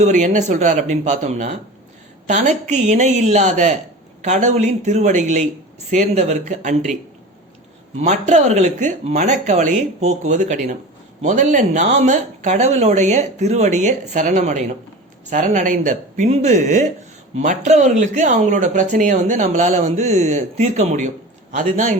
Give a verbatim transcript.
இவர் என்ன சொல்றார் அப்படின்னு பார்த்தோம்னா, தனக்கு இணை இல்லாத கடவுளின் திருவடிகளை சேர்ந்தவருக்கு அன்றி மற்றவர்களுக்கு மனக்கவலையை போக்குவது கடினம். முதல்ல நாம கடவுளுடைய திருவடியை சரணம் அடையணும். சரணடைந்த பின்பு மற்றவர்களுக்கு அவங்களோட பிரச்சனையை வந்து நம்மளால வந்து தீர்க்க முடியும். அதுதான்